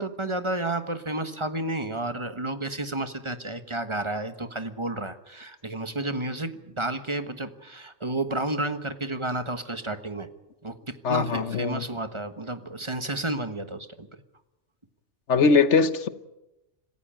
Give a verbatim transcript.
उतना ज़्यादा यहाँ पर फ़ेमस था भी नहीं और लोग ऐसे ही समझते थे अच्छा ये क्या गा रहा है, ये तो खाली बोल रहा है। लेकिन उसमें जब म्यूज़िक डाल के जब वो ब्राउन रंग करके जो गाना था उसका स्टार्टिंग में, वो कितना हाँ हाँ फे वो फेमस हुआ था, मतलब सेंसेशन बन गया था उस टाइम पे। अभी लेटेस्ट